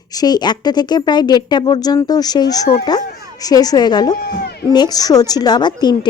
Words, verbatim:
সেই একটা থেকে প্রায় দেড়টা পর্যন্ত সেই শোটা শেষ হয়ে গেল। নেক্সট শো ছিল আবার তিনটে